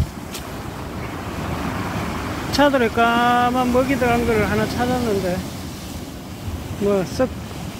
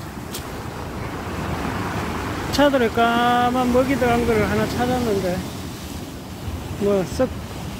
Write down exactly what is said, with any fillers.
차들에 까만 먹이 들어간 거를 하나 찾았는데 뭐 썩